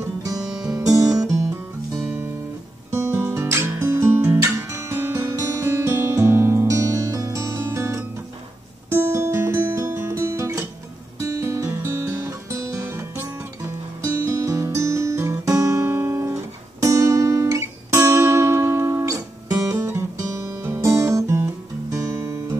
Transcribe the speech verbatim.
(no speech)